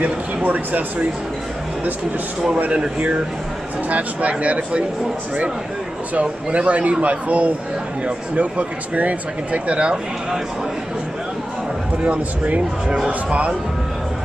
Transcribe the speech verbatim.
We have keyboard accessories. So this can just store right under here. It's attached magnetically, right? So whenever I need my full, you know, notebook experience, I can take that out, put it on the screen, and it will respond.